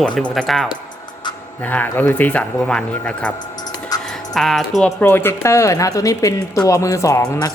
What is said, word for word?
ส่วนที่วงตะเก้านะฮะก็คือสีสันก็ประมาณนี้นะครับอ่าตัวโปรเจคเตอร์นะตัวนี้เป็นตัวมือสองนะ